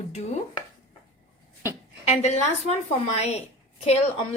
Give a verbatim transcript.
do. And the last one for my kale omelette